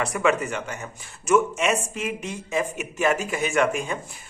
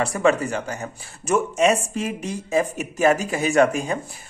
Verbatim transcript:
से बढ़ते जाता है। जो एस पी डी एफ इत्यादि कहे जाते हैं